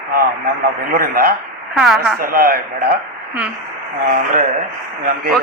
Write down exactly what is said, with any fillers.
ಹಾಂ ಮ್ಯಾಮ್ ನಾವು ಬೆಂಗಳೂರಿಂದ ಎಲ್ಲ ಬೇಡ ಅಂದರೆ ನಮಗೆ